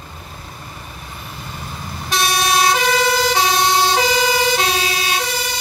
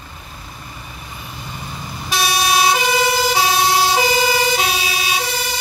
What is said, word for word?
(no speech)